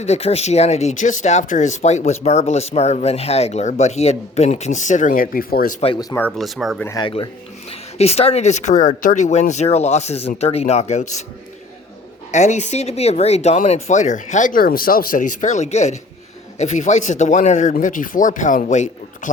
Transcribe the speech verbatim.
to Christianity just after his fight with Marvelous Marvin Hagler, but he had been considering it before his fight with Marvelous Marvin Hagler. He started his career at thirty wins, zero losses, and thirty knockouts, and he seemed to be a very dominant fighter. Hagler himself said he's fairly good. If he fights at the one hundred fifty-four pound weight class,